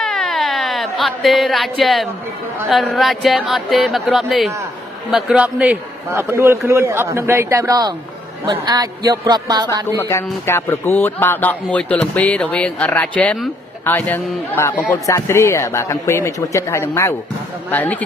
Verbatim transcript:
อดเตราเจมราเจมอดเตมากรอบนี่มากรอบนี่เอาไปดูคล้วนอับหนึ่งได้ใจร้องมันอาจยกกรอบบาลบานกุมกันการประกูดบาลดอกมวยตัวหลังปีระเวงราเจมให้หนึ่งบาบางคนซาตรีบาคังปีไม่ช่วยจัดให้หนึ่งเมาบา